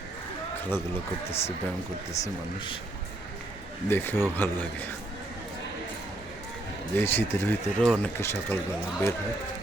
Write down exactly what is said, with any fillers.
খেলাধুলা করতেছে, ব্যায়াম করতেছে মানুষ, দেখেও ভালো লাগে। এই শীতের ভিতরেও অনেকে সকালবেলা বের হয়।